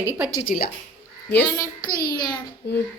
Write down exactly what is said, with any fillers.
പറ്റിയിട്ടില്ല.